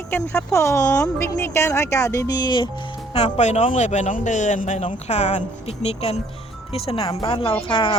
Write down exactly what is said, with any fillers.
กันครับผมปิกนิกกันอากาศดีๆอ่ะปล่อยน้องเลยปล่อยน้องเดินปล่อยน้องคลานปิกนิกกันที่สนามบ้านเราค่ะ